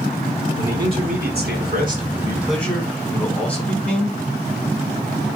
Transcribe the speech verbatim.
In the intermediate state of rest, there will be pleasure, there will also be pain.